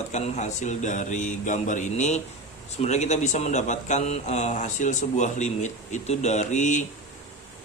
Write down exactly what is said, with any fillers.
mendapatkan hasil dari gambar ini, sebenarnya kita bisa mendapatkan uh, hasil sebuah limit itu dari